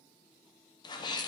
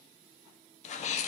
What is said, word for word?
(no speech)